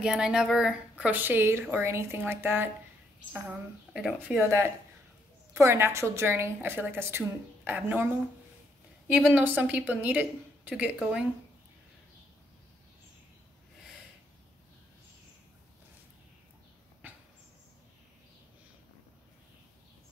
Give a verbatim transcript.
Again, I never crocheted or anything like that. Um, I don't feel that for a natural journey, I feel like that's too abnormal. Even though some people need it to get going.